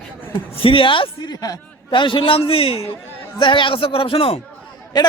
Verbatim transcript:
Serious? আমি শুনলাম জি যাই হোক, আগস্ট করা শোনো, এটা